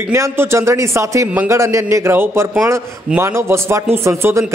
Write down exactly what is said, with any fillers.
વિજ્ઞાન તો ચંદ્રની સાથે મંગળ અને અન્ય ગ્રહો પર પણ માનવ વસવાટનું સંશોધન